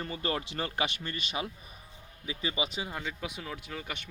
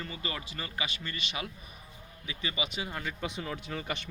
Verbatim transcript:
এর মধ্যে অরিজিনাল কাশ্মীরি শাল দেখতে পাচ্ছেন, হান্ড্রেড পার্সেন্ট অরিজিনাল কাশ্মীরি।